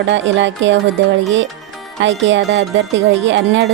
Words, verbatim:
ಇಲಾಖೆಯ ಹುದ್ದೆಗಳಿಗೆ ಆಯ್ಕೆಯಾದ ಅಭ್ಯರ್ಥಿಗಳಿಗೆ ಹನ್ನೆರಡು